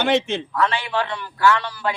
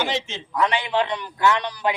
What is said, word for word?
அனைவரும் காணும்படி